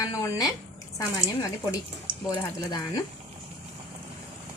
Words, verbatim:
ගන්න ඕනේ. සාමාන්‍යයෙන් වගේ පොඩි බෝල හදලා දාන්න.